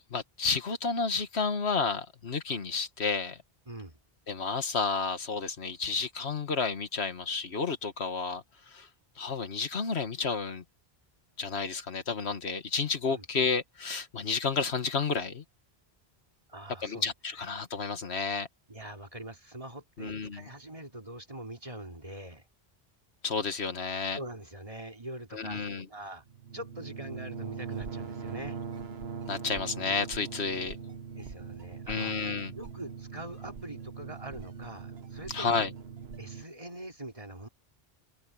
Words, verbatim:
ま、仕事の時間は抜きにして、うん。でも朝、そうですね、いちじかんぐらい見ちゃいますし、夜とかは多分にじかんぐらい見ちゃうんじゃないですかね。多分なんで、いちにち合うん。計、ま、にじかんからさんじかんぐらい、やっああ、ぱ見ちゃってるそうですかなと思いますね。いや、わかります。スマホっうて使いん、始めるとどうしても見ちゃうんで、そうですよね。そうなんですよね。夜とうか朝とん、か、ちょっと時間があると見たくなっちゃうんですよね。なっちゃいますね、ついつい。ですよね。うあの、ん、よく使うアプリとかがあるのか、それとも はい。エスエヌエス みたいなもの